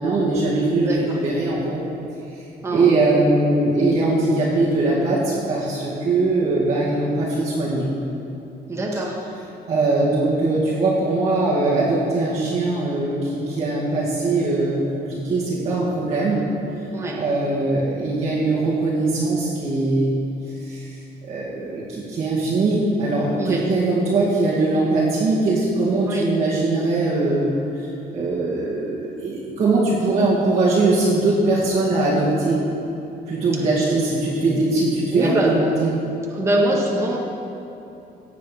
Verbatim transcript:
On n'est jamais venu le récupérer en gros et Ah. hem et il est handicapé de la patte parce que, heu, bah, ils l'ont pas fait soigner. D'accord. Heu, donc heu, tu vois, pour moi, heu, adopter un chien, heu, qui qui a un passé, heu, compliqué, c'est pas un problème. Ouais. Heu, il y a une reconnaissance qui est, heu, qui qui est infinie. Alors Ouais. quelqu'un comme toi qui a de l'empathie, qu'est-ce comment tu Oui. imaginerais, heu heu et comment tu pourrais encourager aussi d'autres personnes à adopter? Plutôt que d'acheter si tu te fais des si tu te fais Oui, bah argumenter? bah, moi souvent